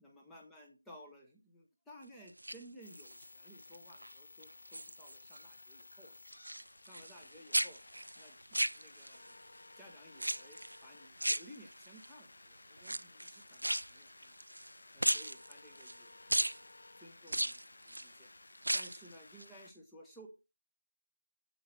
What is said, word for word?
那么慢慢到了大概真正有权利说话的时候，都都是到了上大学以后了。上了大学以后，那那个家长也把你也另眼相看了，我说你是长大成人了，呃，所以他这个也开始尊重你的意见，但是呢，应该是说收。